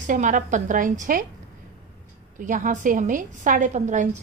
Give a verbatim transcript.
से हमारा पंद्रह इंच है, तो यहाँ से हमें साढ़े पंद्रह इंच